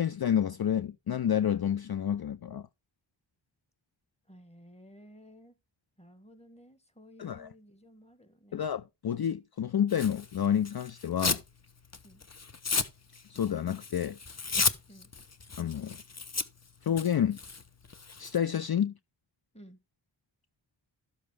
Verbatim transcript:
したいのがそれなんであればドンピシャなわけだから。へえー、なるほどね。そういう事情もあるのね。ただ、ボディ、この本体の側に関しては、うん、そうではなくて、うん、あの、表現したい写真、うん、